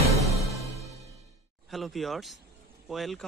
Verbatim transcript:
Hello viewers, welcome